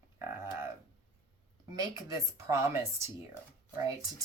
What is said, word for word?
uh, make this promise to you, right? To